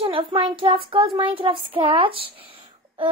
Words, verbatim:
of Minecraft called Minecraft Sketch.